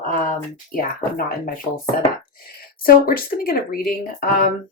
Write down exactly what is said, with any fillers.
um, yeah, I'm not in my full setup. So we're just going to get a reading. Um,